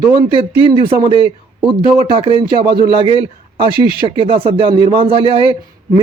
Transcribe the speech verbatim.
दोन ते तीन दिवसामध्ये उद्धव ठाकरेंच्या बाजूला लागेल अशी शक्यता सध्या निर्माण झाली आहे।